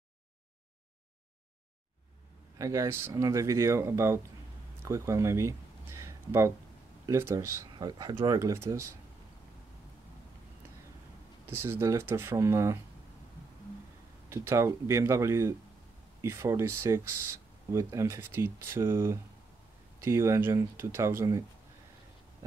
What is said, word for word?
Hi guys, another video about quick one maybe about lifters, hydraulic lifters. This is the lifter from uh, B M W E forty-six with M fifty-two T U engine, two thousand